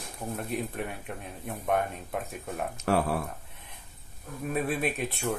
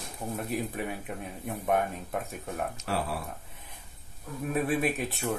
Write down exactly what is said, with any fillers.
kung nag-i-implement kami yung banning particular. Uh-huh. Uh, we make it sure